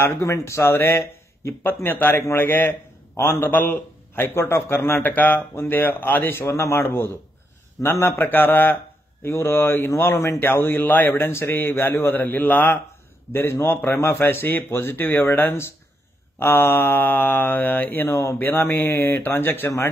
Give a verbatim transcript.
Arguments ಆದರೆ ಇಪ್ಪತ್ತನೇ ತಾರೀಕಿನೊಳಗೆ honourable high court of Karnataka ಒಂದು ಆದೇಶವನ್ನ ಮಾಡಬಹುದು. ನನ್ನ ಪ್ರಕಾರ ಇವರ ಇನ್ವಾಲ್ವ್ಮೆಂಟ್ ಯಾವುದೂ ಇಲ್ಲ, ಎವಿಡೆನ್ಸರಿ value ಅದರಲ್ಲಿಲ್ಲ. There is no Prima ಫ್ಯಾಸಿ positive evidence. ಏನು ಬೇನಾಮಿ ಟ್ರಾನ್ಸಾಕ್ಷನ್ ಮಾಡಿ